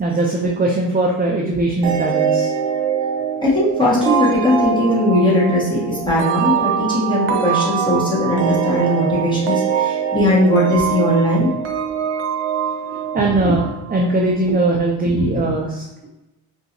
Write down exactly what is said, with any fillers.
That's just a big question for uh, education and parents. I think fostering critical thinking and media literacy is paramount, uh, teaching them to question sources and understand the motivations behind what they see online. And uh, encouraging a healthy uh,